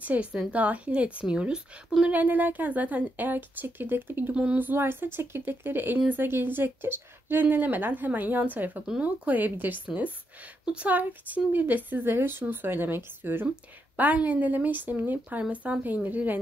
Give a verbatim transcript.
içerisine dahil etmiyoruz. Bunu rendelerken zaten eğer ki çekirdekli bir limonunuz varsa çekirdekleri elinize gelecektir. Rendelemeden hemen yan tarafa bunu koyabilirsiniz. Bu tarif için bir de sizlere şunu söylemek istiyorum. Ben rendeleme işlemini parmesan peyniri